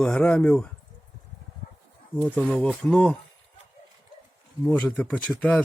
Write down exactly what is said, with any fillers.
Кілограмів. От воно вапно. Можете почитати.